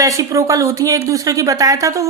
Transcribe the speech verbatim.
Reciprocal होती हैं एक दूसरे की बताया था। तो